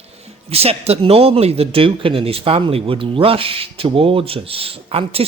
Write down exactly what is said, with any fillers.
except that normally the Doucan and his family would rush towards us, anticipating